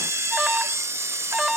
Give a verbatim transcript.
(no speech)